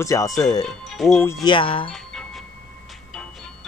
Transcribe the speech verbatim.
主角是乌鸦。